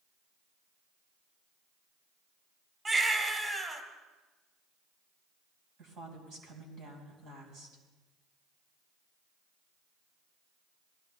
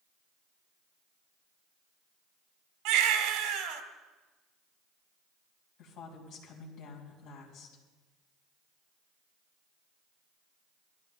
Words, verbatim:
Her father was coming down at last.